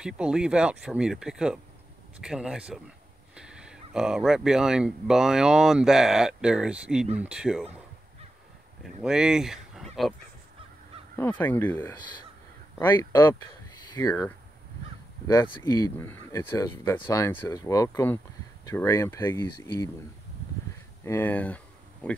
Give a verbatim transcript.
people leave out for me to pick up. It's kind of nice of them. Uh, right behind, beyond that, there is Eden two. And way up, I don't know if I can do this. Right up here, that's Eden. It says, that sign says, welcome to Ray and Peggy's Eden. Yeah, we